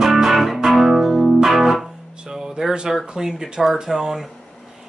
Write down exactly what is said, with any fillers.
So there's our clean guitar tone.